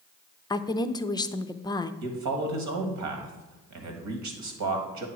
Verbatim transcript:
I've been in to wish them goodbye. He had followed his own path and had reached the spot just